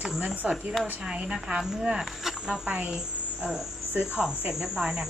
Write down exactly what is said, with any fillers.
ถึงเงินสดที่เราใช้นะคะเมื่อเราไปเอ่อซื้อของเสร็จเรียบร้อยเนี่ย